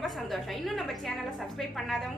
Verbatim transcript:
ரொம்ப சந்தோஷம். இன்னும் நம்ம சேனலை சப்ஸ்கிரைப் பண்ணாதவங்க